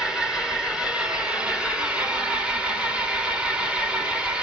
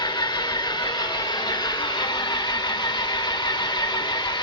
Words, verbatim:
(no speech)